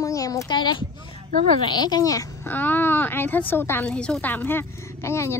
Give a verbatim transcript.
mươi ngàn một cây đây. Rất là rẻ cả nhà. Đó, ai thích sưu tầm thì sưu tầm ha. Cả nhà nhìn